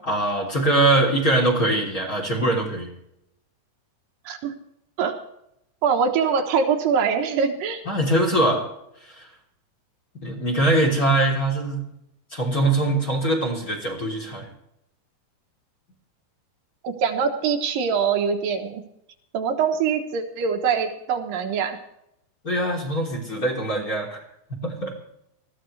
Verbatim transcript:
啊、这个一个人都可以，两呃全部人都可以。哇，我觉得我猜不出来耶。啊，你猜不出啊？你你可能可以猜，他是从从从从这个东西的角度去猜。你讲到地区哦，有点什么东西只有在东南亚。对啊，什么东西只在东南亚？